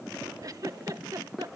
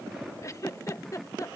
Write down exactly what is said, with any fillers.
(no speech)